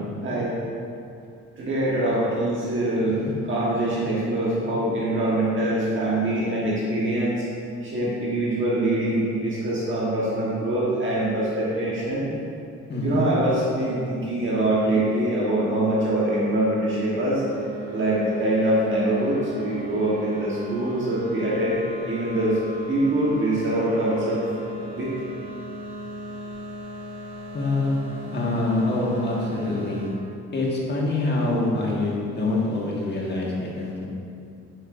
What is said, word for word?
Hi. Today at Ravaki's uh, conversation explores how environmental family and experience shape individual leading discuss on personal growth and perception. You know, I was been thinking a lot lately about how much our environment shape us, like the kind of neighborhoods we grow up in, the schools we attend, even the people we surround ourselves with. Well, uh, oh, absolutely. It's funny how uh, you don't always realize it